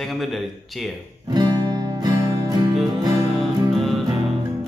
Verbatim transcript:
Saya ambil dari C ya.